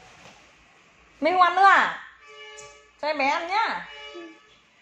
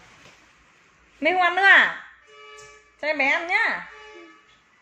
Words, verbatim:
Mình không ăn nữa à? Cho em bé ăn nhá.